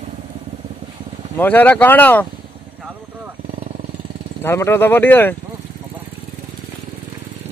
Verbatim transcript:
मौसा कौन झाल मटर दब टे